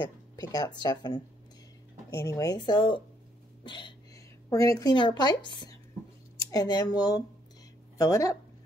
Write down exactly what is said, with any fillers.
to pick out stuff. And anyway, so we're going to clean our pipes and then we'll fill it up.